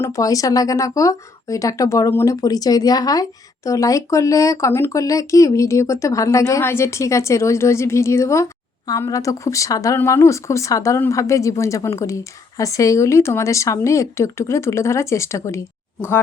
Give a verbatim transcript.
কোনো পয়সা লাগে না গো, ওইটা একটা বড় মনে পরিচয় দেওয়া হয়। তো লাইক করলে কমেন্ট করলে কি ভিডিও করতে ভালো লাগে হয় যে ঠিক আছে রোজ রোজই ভিডিও দেবো। আমরা তো খুব সাধারণ মানুষ, খুব সাধারণভাবে জীবনযাপন করি, আর সেইগুলি তোমাদের সামনে একটু একটু করে তুলে ধরার চেষ্টা করি। ঘর